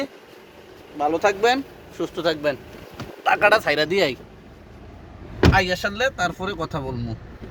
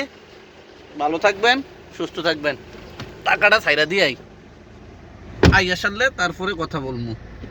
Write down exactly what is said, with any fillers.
ভালো থাকবেন, সুস্থ থাকবেন। টাকাটা ছাইরা দিয়াই আইয়া সারলে তারপরে কথা বলবো।